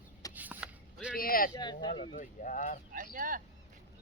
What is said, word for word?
યાર આઈ જા